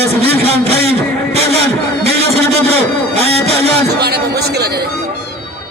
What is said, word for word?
समीर खान भाई पहलवान मेरे स्वतंत्र मुश्किल आ जाए।